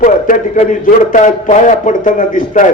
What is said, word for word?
त्या ठिकाणी जोडतायत, पाया पडताना दिसतायत.